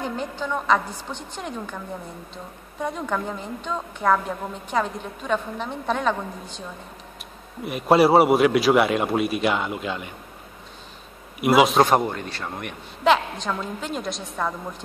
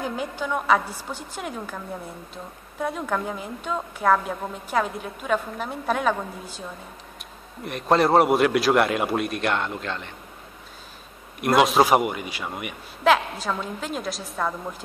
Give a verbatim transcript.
che mettono a disposizione di un cambiamento, però di un cambiamento che abbia come chiave di lettura fondamentale la condivisione. E quale ruolo potrebbe giocare la politica locale? In Noi... vostro favore, diciamo, via. Beh, diciamo, l'impegno già c'è stato molti